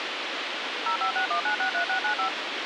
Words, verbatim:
(no speech)